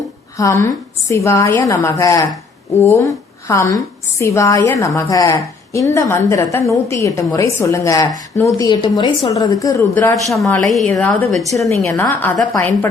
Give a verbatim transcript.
ஹம் சிவாய நமக. ஓம் ஹம் சிவாய நமக. இந்த மந்திரத்தை நூத்தி எட்டு முறை சொல்லுங்க. நூத்தி எட்டு முறை சொல்றதுக்கு ருத்ராட்ச மாலை ஏதாவது வச்சிருந்தீங்கன்னா அதை பயன்படுத்த